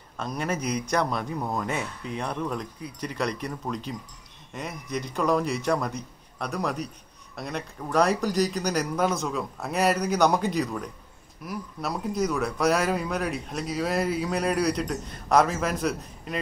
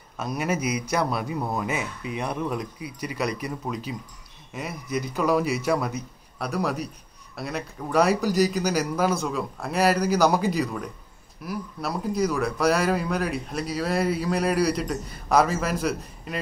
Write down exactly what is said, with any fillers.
അങ്ങനെ ജയിച്ചാൽ മതി മോനെ. പി ആറ് കളിക്ക് ഇച്ചിരി കളിക്കുന്ന പൊളിക്കും. ഏഹ് ശരിക്കുള്ളവൻ ജയിച്ചാൽ മതി, അത് മതി. അങ്ങനെ ഉടായ്പിൽ ജയിക്കുന്നതിന് എന്താണ് സുഖം? അങ്ങനെ ആയിരുന്നെങ്കിൽ നമുക്കും ചെയ്തുകൂടെ? നമുക്കും ചെയ്തുകൂടെ? പതിനായിരം ഇമെയിൽ ഐ ഡി അല്ലെങ്കിൽ ഇമെയിൽ ഐ ഡി വെച്ചിട്ട് ആർമി ഫാൻസ്